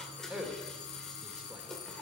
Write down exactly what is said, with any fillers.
Oh.